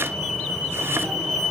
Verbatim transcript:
(no speech)